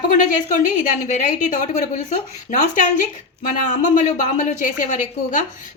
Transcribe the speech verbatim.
తప్పకుండా చేసుకోండి. దాన్ని వెరైటీ తోటకూర పులుసు నాస్టాలజిక్, మన అమ్మమ్మలు బామ్మలు చేసేవారు ఎక్కువగా.